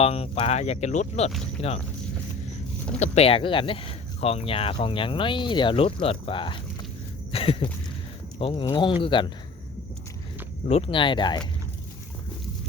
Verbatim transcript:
คลองปลาอยากจะลุดรถพี่น้องมันก็แปลกคือกันเนี่ยคลองหญ้าคลองหยังน้อยเดี๋ยวลุดรถปลา ผมงงคือกันลุดง่ายได้